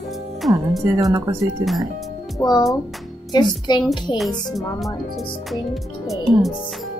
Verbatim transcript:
うん、全然お腹空いてない。Well, just in case, Mama. Just in case.